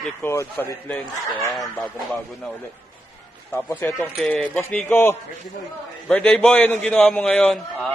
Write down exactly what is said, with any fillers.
Likod, palit lens. Ayan, bagong-bago na ulit. Tapos itong kay Boss Nico. Birthday boy, anong ginawa mo ngayon?